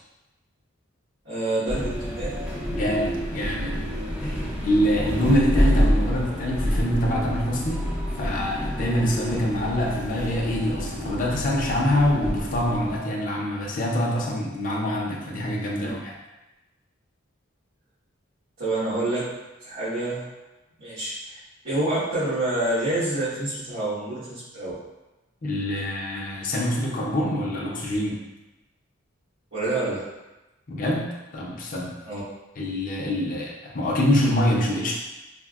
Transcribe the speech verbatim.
آه بند التبان. جامد جامد. الجملة دي اتقالت أول مرة بتتقال في فيلم تبع تامر حسني، فدايما السؤال ده كان معلق في دماغي هي ايه دي أصلا، فبدأت أسرش عنها وضفتها معلومات يعني العامة، بس هي طلعت أصلا معلومة عندك، فدي حاجة جامدة أوي يعني. طب انا اقول لك حاجة. ماشي. ايه هو اكتر آه، غاز في نسبة الهواء، موجود في نسبة الهواء؟ ال- ثاني أكسيد الكربون ولا الأكسجين؟ ولا ده ولا ده؟ بجد؟ طب استنى. اه. ال ال ما هو أكيد مش المية، مش القشطة.